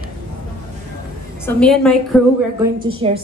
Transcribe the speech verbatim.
So me and my crew, we're going to share